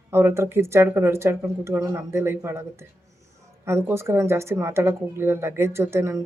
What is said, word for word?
ಅವ್ರ ಹತ್ರ ಕಿರ್ಚಾಡ್ಕೊಂಡು ಅರ್ಚಾಡ್ಕೊಂಡು ಕೂತ್ಕೊಂಡು ನಮ್ಮದೇ ಲೈಫ್ ಹಾಳಾಗುತ್ತೆ. ಅದಕ್ಕೋಸ್ಕರ ನಾನು ಜಾಸ್ತಿ ಮಾತಾಡೋಕ್ಕೆ ಹೋಗಲಿಲ್ಲ. ಲಗೇಜ್ ಜೊತೆ ನನ್ನ